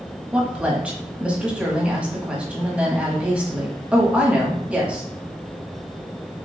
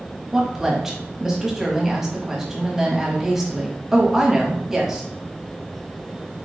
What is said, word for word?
What pledge? Mister Sterling asked the question and then added hastily, "Oh, I know, yes."